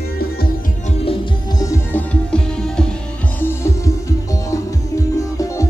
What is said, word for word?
(no speech)